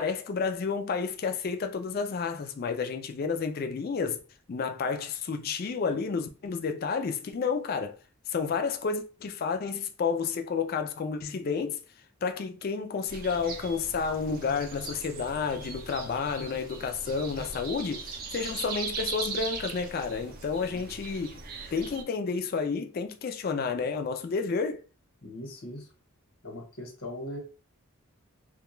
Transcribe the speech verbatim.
Parece que o Brasil é um país que aceita todas as raças, mas a gente vê nas entrelinhas, na parte sutil ali, nos mínimos detalhes, que não, cara. São várias coisas que fazem esses povos ser colocados como dissidentes para que quem consiga alcançar um lugar na sociedade, no trabalho, na educação, na saúde, sejam somente pessoas brancas, né, cara? Então a gente tem que entender isso aí, tem que questionar, né? É o nosso dever. Isso, isso. É uma questão, né?